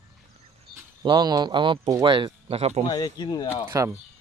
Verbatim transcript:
ลองเอามาปลูกไว้นะครับผมไม่ได้กินแล้วครับ